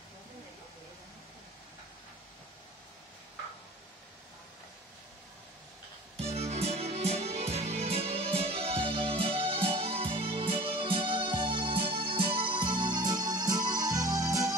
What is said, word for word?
(no speech)